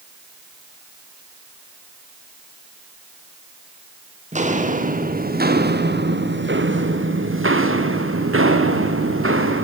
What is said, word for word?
(no speech)